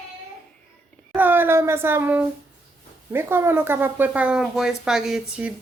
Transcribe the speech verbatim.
Hello, hello mes amours. Mais comment nous sommes capables de préparer un bon spaghetti